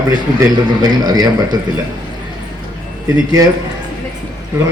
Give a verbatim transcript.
Establishment ചെല്ലുന്നുണ്ടെങ്കിൽ അറിയാൻ പറ്റത്തില്ല. എനിക്ക്